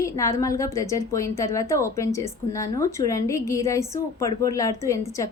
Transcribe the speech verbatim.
నార్మల్గా ప్రెజర్ పోయిన తర్వాత ఓపెన్ చేసుకున్నాను. చూడండి గీ రైస్ పొడిపొడిలాడుతూ ఎంత చక్కగా